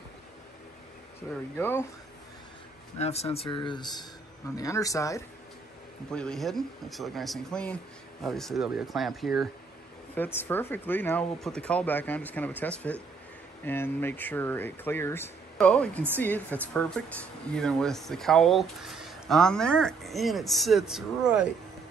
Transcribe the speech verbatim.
So there we go. Nav sensor is on the underside, completely hidden. Makes it look nice and clean. Obviously there'll be a clamp here. Fits perfectly. Now we'll put the cowl back on, just kind of a test fit, and make sure it clears. So you can see it fits perfect, even with the cowl on there, and it sits right